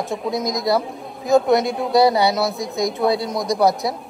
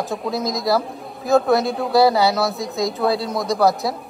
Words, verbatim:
একশো কুড়ি milligram pure twenty two কা নাইন ওয়ান সিক্স এইচ ওয়াইডির মধ্যে পাচ্ছেন।